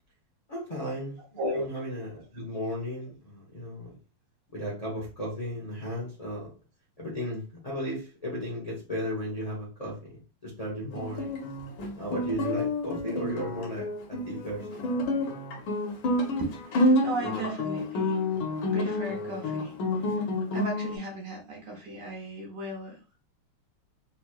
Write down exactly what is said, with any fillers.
I'm fine. I'm having a good morning, uh, you know, with a cup of coffee in hand. So everything, I believe everything gets better when you have a coffee to start your morning. How about you? Do you like coffee or you're more like a tea person? Oh, I definitely prefer coffee. I'm actually haven't had my coffee. I will